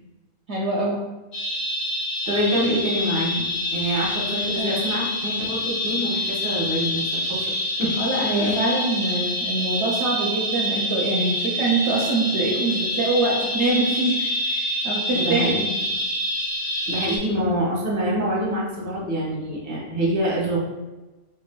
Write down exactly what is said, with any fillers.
حلوة أوي. طب انت ايه تاني معاكي؟ يعني عارفة الطريقة دي اسمع، هي برضه اتنين ومحتاسة زي الناس الحوصل. اه لا هي فعلا الموضوع صعب جدا. انتوا يعني الفكرة ان انتوا اصلا تلاقيكم مش بتلاقوا وقت تناموا فيه او ده ترتاحوا. حقيقي ده حقيقي، ما هو اصلا العلم وعلي مع الصداع يعني هي ذوق.